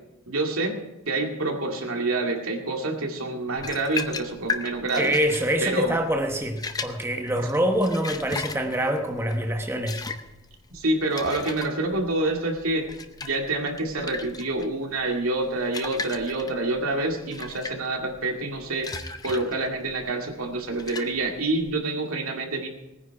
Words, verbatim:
Yo sé que hay proporcionalidades, que hay cosas que son más graves y otras que son menos graves. Eso, eso te estaba Pero por decir, porque los robos no me parece tan graves como las violaciones. sí, pero a lo que me refiero con todo esto es que ya el tema es que se repitió una y otra y otra y otra y otra vez y no se hace nada al respecto y no se coloca a la gente en la cárcel cuando se les debería. Y yo tengo genuinamente mi